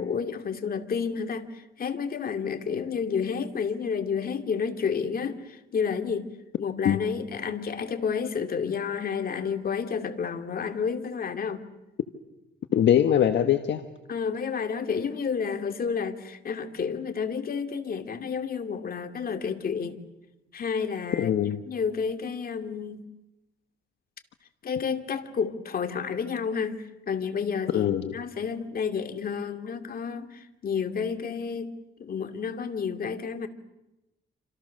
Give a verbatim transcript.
Ủa, giọng hồi xưa là Tiên hả ta? Hát mấy cái bài mà kiểu giống như vừa hát mà giống như là vừa hát vừa nói chuyện á, như là cái gì? Một là anh ấy anh trả cho cô ấy sự tự do, hai là anh yêu cô ấy cho thật lòng nữa. Anh có biết mấy cái bài đó không? Biết mấy bài đó biết chứ. Ờ, mấy cái bài đó kiểu giống như là hồi xưa là họ kiểu người ta viết cái cái nhạc đó nó giống như một là cái lời kể chuyện, hai là ừ. giống như cái cái um, cái cái cách cuộc hội thoại với nhau ha. Còn nhạc bây giờ thì ừ. nó sẽ đa dạng hơn, nó có nhiều cái cái nó có nhiều cái cái mà